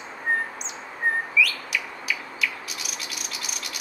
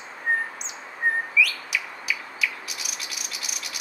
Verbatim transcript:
(no speech)